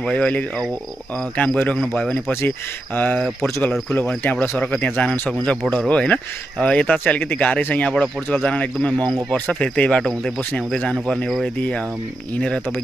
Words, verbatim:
भयो अहिले काम गरिराख्नु भयो भने पछि पोर्चुगलहरु खुल्यो भने त्यहाँबाट सरक त्यहाँ जान सक्नुहुन्छ बोर्डर हो हैन यता चाहिँ अलिकति गाह्रै छ यहाँबाट पोर्चुगल जान एकदमै महँगो पर्छ फेरि त्यही बाटो हुँदै बस्ने हुँदै जानुपर्ने हो यदि हिनेर तपाई